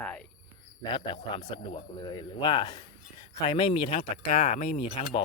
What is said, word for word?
ได้แล้วแต่ความสะดวกเลยหรือว่าใครไม่มีทั้งตะกร้าไม่มีทั้งบ่อ